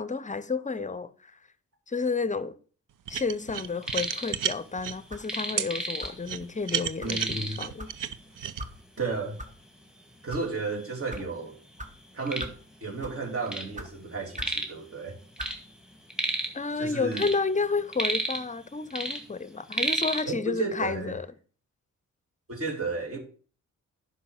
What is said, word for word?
都还是会有，就是那种线上的回馈表单啊，或是它会有什么，就是你可以留言的地方。对啊，可是我觉得就算有，他们有没有看到呢？你也是不太清楚，对不对？呃，就是、有看到应该会回吧，通常会回吧，还是说他其实就是开着？不见得哎、欸，因